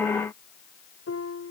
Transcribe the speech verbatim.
(no speech)